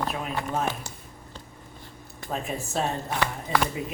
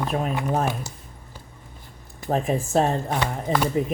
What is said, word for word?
enjoying life. Like I said uh, in the beginning,